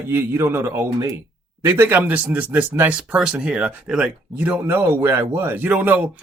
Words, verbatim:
you, you don't know the old me. They think I'm this, this, this nice person here. They're like, you don't know where I was. You don't know